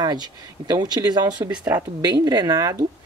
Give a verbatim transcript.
Então, utilizar um substrato bem drenado